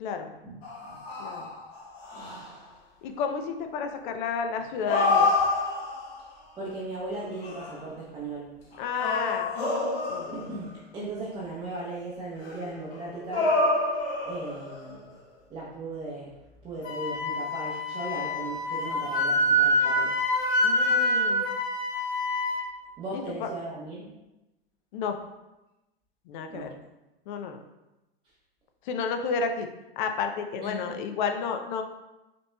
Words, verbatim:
Claro, claro. ¿Y cómo hiciste para sacar la, la ciudadanía? Porque mi abuela tiene pasaporte español. Ah. Entonces con la nueva ley esa de memoria democrática eh, la pude, pude pedir a mi papá y yo, y ahora tenemos turno para ir a presentar los papeles. Mm. ¿Vos tenés pa- ciudadanía? No, nada que ver. No, no, no. Si no, no estuviera aquí. Aparte que, bueno, igual no, no,